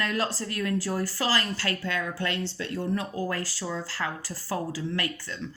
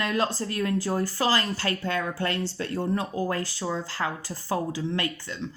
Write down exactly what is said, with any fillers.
I know lots of you enjoy flying paper aeroplanes, but you're not always sure of how to fold and make them.